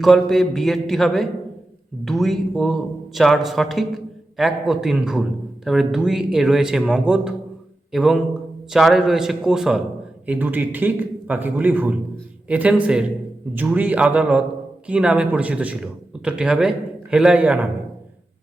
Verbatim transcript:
বিকল্পে বি এরটি হবে দুই ও চার সঠিক, এক ও তিন ভুল। তারপরে দুই এ রয়েছে মগধ এবং চারে রয়েছে কৌশল, এই দুটি ঠিক, বাকিগুলি ভুল। এথেন্সের জুরি আদালত কি নামে পরিচিত ছিল? উত্তরটি হবে হেলাইয়া নামে।